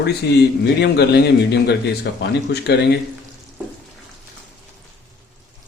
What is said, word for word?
थोड़ी सी मीडियम कर लेंगे, मीडियम करके इसका पानी खुश्क करेंगे।